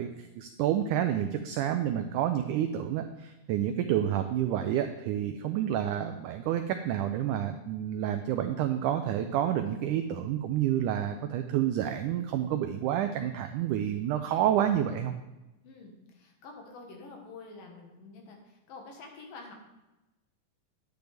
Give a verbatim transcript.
tốn khá là nhiều chất xám để mà có những cái ý tưởng á. Thì những cái trường hợp như vậy á, thì không biết là bạn có cái cách nào để mà, làm cho bản thân có thể có được những cái ý tưởng cũng như là có thể thư giãn, không có bị quá căng thẳng vì nó khó quá như vậy không? Ừm, có một cái câu chuyện rất là vui là mình, ừm, ta, có một cái sáng kiến khoa học